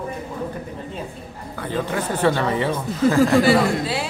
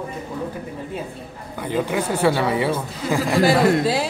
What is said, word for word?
Que colóquete en el diente. Ah, yo tres sesiones me llevo.